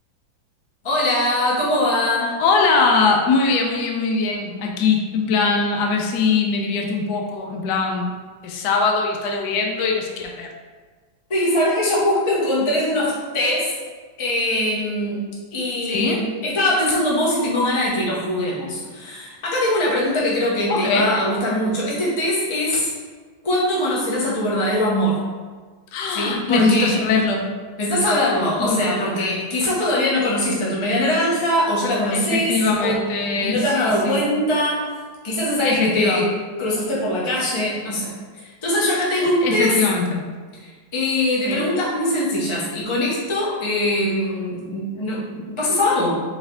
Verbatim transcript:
Hola, ¿cómo va? Hola, muy bien, muy bien, muy bien. Aquí, en plan, a ver si me divierto un poco. En plan, es sábado y está lloviendo y no sé qué hacer. Sí, sabes que yo justo encontré unos test eh, y ¿Sí? estaba pensando vos si tengo ganas de que los juguemos. Acá tengo una pregunta que creo que Ok. te va a gustar mucho. Este test es ¿cuándo conocerás a tu verdadero amor? ¿Sí? Necesito Porque saberlo. necesitas saberlo, o sea, porque quizás todavía no conociste a tu media naranja o ya la conoces o, y Efectivamente, no te has sí, dado sí. cuenta. Quizás es alguien que te Efectiva. cruzaste por la calle, no sé. Entonces yo acá tengo un test Efectivamente. eh, de preguntas muy sencillas. Y con esto eh, no- pasas algo.